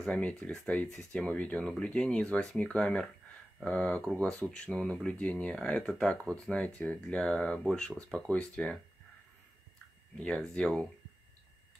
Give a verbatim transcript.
заметили, стоит система видеонаблюдения из восьми камер э, круглосуточного наблюдения. А это так вот, знаете, для большего спокойствия я сделал